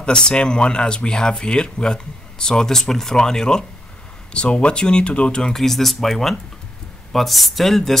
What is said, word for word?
the same one as we have here. We are, so this will throw an error. So what you need to do to increase this by one, but still this